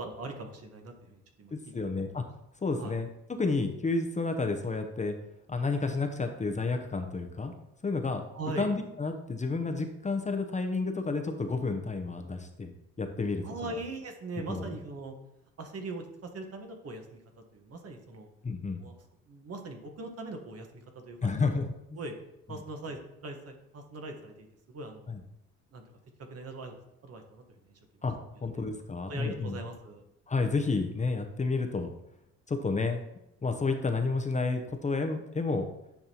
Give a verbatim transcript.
ありかもしれないなっていうふうにちょっと今ですよね。あ、そうですはい。ね。特に休日の中でそうやって、あ、何かしなくちゃっていう罪悪感というか、そういうのが浮はい。かんできたなって自分が実感されたタイミングとかでちょっとごふんタイマー出してやってみるとああ、か、いいですね。まさにその、焦りを落ち着かせるためのこう休み方という、まさにその、うんうん。ままさに僕のためのこう休み方というか、あの、すごいパーソナサイズライズされパーソナライズされていて、すごいあの、はい。なんていうか、的確なアドバイスアドバイスだなというふうに印象を受けましたあ、ね。本当ですか？うんう本当にありがとうございん。ます。はい、ぜひね、やってみると、ちょっとね、まあ、そういった何もしないことへへも